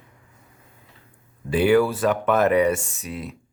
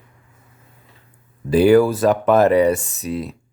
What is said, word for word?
Deus aparece